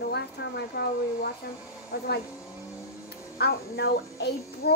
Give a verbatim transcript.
The last time I probably watched them was like, I don't know, April.